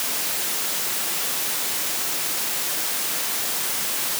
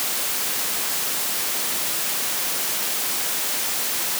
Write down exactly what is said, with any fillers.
(no speech)